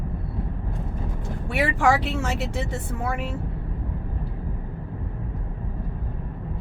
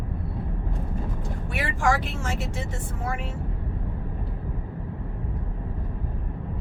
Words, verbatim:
weird parking like it did this morning.